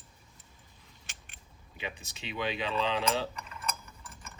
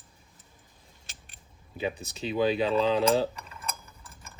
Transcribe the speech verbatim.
Got this keyway you got to line up.